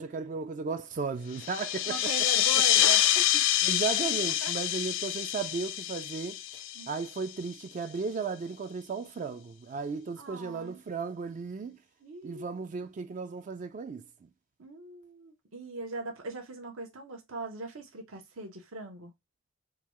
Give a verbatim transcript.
eu quero comer uma coisa gostosa, sabe? Uma coisa gorda. Exatamente, mas aí eu tô sem saber o que fazer. Aí foi triste que abri a geladeira e encontrei só um frango. Aí tô descongelando o frango ali e vamos ver o que, que nós vamos fazer com isso. Hum, e eu já, eu já fiz uma coisa tão gostosa. Já fez fricassê de frango?